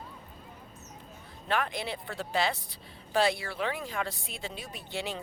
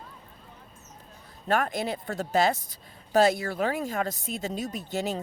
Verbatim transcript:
not in it for the best, but you're learning how to see the new beginnings